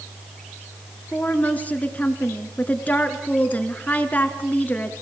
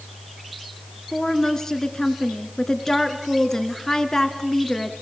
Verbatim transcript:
foremost of the company, with a dark golden, high-backed leader at